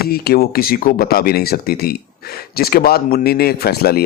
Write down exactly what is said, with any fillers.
थी कि वो किसी को बता भी नहीं सकती थी। जिसके बाद मुन्नी ने एक फैसला लिया।